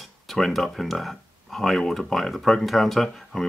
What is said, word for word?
to end up in the high order byte of the program counter, and we